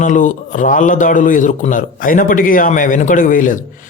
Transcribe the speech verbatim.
రాళ్ల దాడులు ఎదుర్కొన్నారు. అయినప్పటికీ ఆమె వెనుకడుగు వేయలేదు.